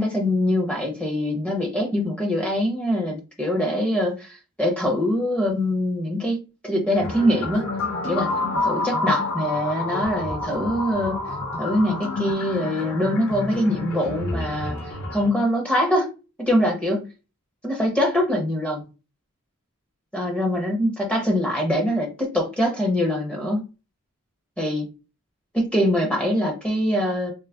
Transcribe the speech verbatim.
Cái sinh như vậy thì nó bị ép vô một cái dự án á là, kiểu, để, ơ, để thử, ưm, những cái th để làm thí nghiệm á, nghĩa là thử chất độc nè, đó, rồi thử, ơ, thử cái này cái kia, rồi đưa nó vô mấy cái nhiệm vụ mà không có lối thoát á. Nói chung là, kiểu, nó phải chết rất là nhiều lần. Rồi rồi mà nó phải tái sinh lại để nó lại tiếp tục chết thêm nhiều lần nữa. Thì Peaky mười bảy là cái, ơ